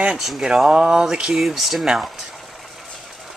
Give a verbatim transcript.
and get all the cubes to melt.